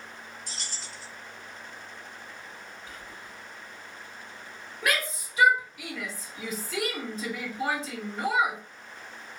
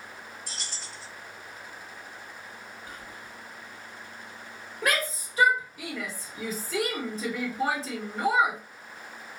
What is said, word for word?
Mister Penis, you seem to be pointing north.